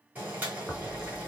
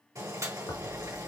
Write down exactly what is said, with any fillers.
(no speech)